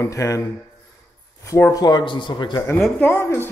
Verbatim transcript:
one ten floor plugs and stuff like that. And the dog is